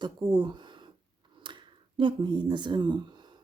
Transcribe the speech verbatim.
таку, як ми її назвемо,